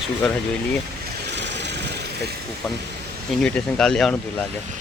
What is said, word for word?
શું કરે જોઈ લઈએ કૂપન ઇન્વિટેશન કાર્ડ લેવાનું હતું લાગે